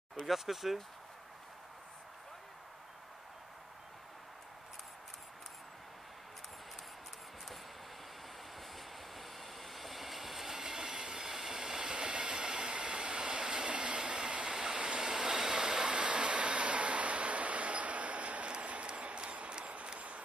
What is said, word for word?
Regarde ce que c'est.